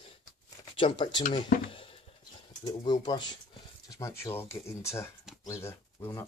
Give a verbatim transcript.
jump back to my little wheel brush, just make sure I get into where the wheel nut